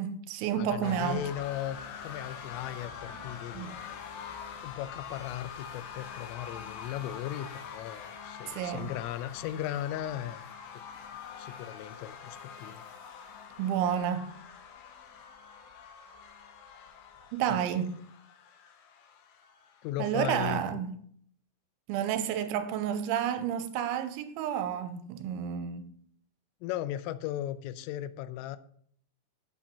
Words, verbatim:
Sì, un po' come auto. Allenino come outlier, per cui devi un po' accaparrarti per, per trovare i lavori, però se, sì. se ingrana, se ingrana è sicuramente una prospettiva. Buona. Dai, Tu lo allora fai, non essere troppo nosal- nostalgico. mm, no, mi ha fatto piacere parlare